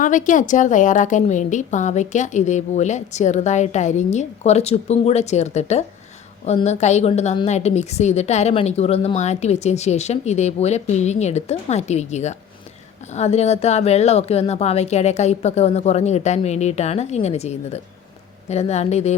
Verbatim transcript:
പാവയ്ക്ക അച്ചാർ തയ്യാറാക്കാൻ വേണ്ടി പാവയ്ക്ക ഇതേപോലെ ചെറുതായിട്ട് അരിഞ്ഞ് കുറച്ച് ഉപ്പും കൂടെ ചേർത്തിട്ട് ഒന്ന് കൈ കൊണ്ട് നന്നായിട്ട് മിക്സ് ചെയ്തിട്ട് അരമണിക്കൂർ ഒന്ന് മാറ്റി വെച്ചതിന് ശേഷം ഇതേപോലെ പിഴിഞ്ഞെടുത്ത് മാറ്റി വയ്ക്കുക. അതിനകത്ത് ആ വെള്ളമൊക്കെ ഒന്ന് പാവയ്ക്കയുടെ കയ്പ്പൊക്കെ ഒന്ന് കുറഞ്ഞ് കിട്ടാൻ വേണ്ടിയിട്ടാണ് ഇങ്ങനെ ചെയ്യുന്നത്. അന്നേരം ദാണ്ട് ഇതേ